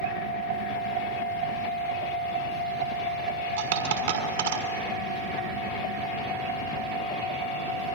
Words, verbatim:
(no speech)